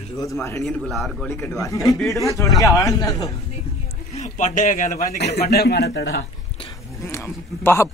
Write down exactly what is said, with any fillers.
रोज मारनी बुला और गोली कटवा बीट में छोड़ के आवाज ना तो पड्डे गल बंद के पड्डे मारा तड़ा